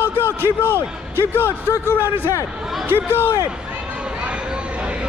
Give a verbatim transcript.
Go, go, keep rolling. Keep going. Circle around his head. Keep going.